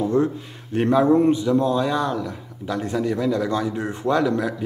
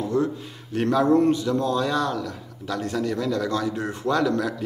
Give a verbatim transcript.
On veut. Les Maroons de Montréal, dans les années vingt, ils avaient gagné deux fois. Le,